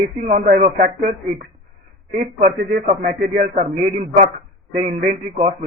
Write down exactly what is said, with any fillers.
Basing on the above factors, if, if purchases of materials are made in bulk, then inventory cost will